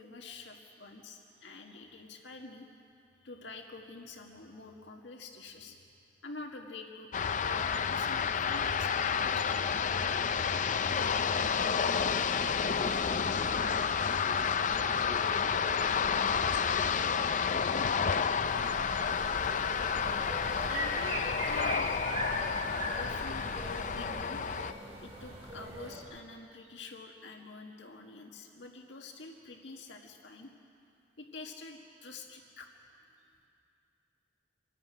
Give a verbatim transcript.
famous chef once, and it inspired me to try cooking some more complex dishes. I'm not a great cook, but it was a fun experience. It took hours, and I'm pretty sure I burned the onions, but it was still pretty satisfying. It tasted rustic.